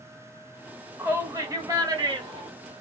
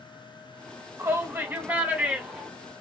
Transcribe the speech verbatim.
All the humanities